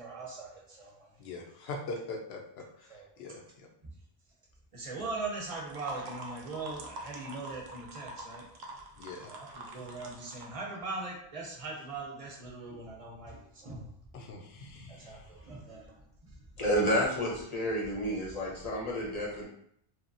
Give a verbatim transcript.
outside it, so. Yeah. yeah, yeah. They say, well, no, that's hyperbolic. And I'm like, well, how do you know that from the text, right? Yeah. I can go around just saying hyperbolic, that's hyperbolic, that's literal when I don't like it. So that's how I feel about that. And that's what's scary to me. It's like some of the defi-